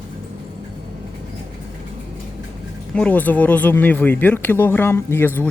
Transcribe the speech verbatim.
Морозиво розумний вибір кілограм, є згущене